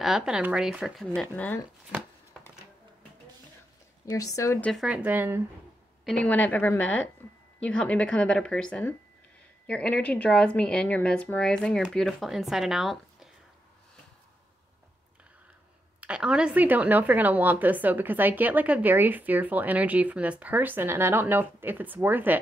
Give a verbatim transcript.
up and I'm ready for commitment. You're so different than anyone I've ever met. You've helped me become a better person. Your energy draws me in. You're mesmerizing. You're beautiful inside and out. I honestly don't know if you're going to want this, though, because I get like a very fearful energy from this person, and I don't know if it's worth it.